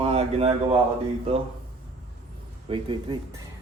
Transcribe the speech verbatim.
Mga ginagawa ko dito. Wait, wait, wait.